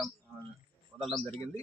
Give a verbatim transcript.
వదలడం జరిగింది.